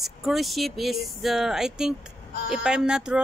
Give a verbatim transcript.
Cruise ship is the, I think, if I'm not wrong,